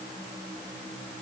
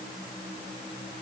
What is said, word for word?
(no speech)